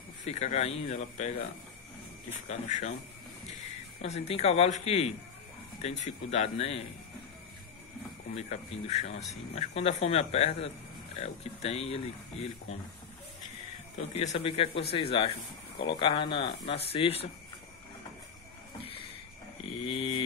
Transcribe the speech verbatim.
fica caindo, ela pega de ficar no chão. Então assim, tem cavalos que tem dificuldade, né, comer capim do chão assim, mas quando a fome aperta, é o que tem e ele, e ele come. Então eu queria saber o que é que vocês acham. Vou colocar na, na cesta e